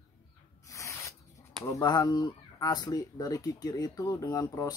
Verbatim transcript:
Kalau bahan asli dari kikir itu dengan proses